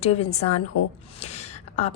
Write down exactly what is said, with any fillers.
इंसान हो। आप